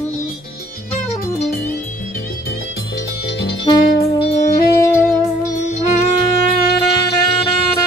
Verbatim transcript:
(no speech)